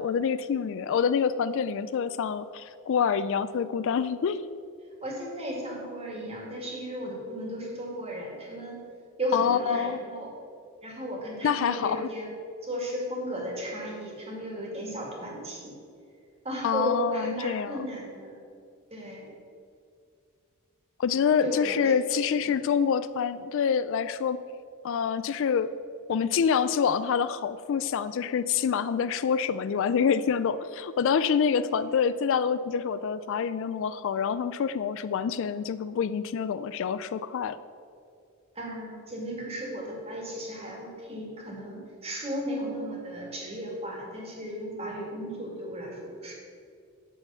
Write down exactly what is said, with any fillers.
我的那个 team 里面，我的那个团队里面特别像孤儿一样，特别孤单。我现在也像孤儿一样，但是因为我的部门都是中国人，他们有很多八零哦，后，然后我跟他那们又有还好。点做事风格的差异，他们又有点小团体啊，我我还哦，这蛮困样。难的。对，我觉得就就是是其实是中国团队来说，呃，就是我们尽量去往他的好处想，就是起码他们在说什么，你完全可以听得懂。我当时那个团队最大的问题就是我的法语没有那么好，然后他们说什么我是完全就是不一定听得懂的，只要说快了。嗯，姐妹，可是我的法语其实还 OK，可能说没有那么的职业化，但是用法语工作对我来说不是。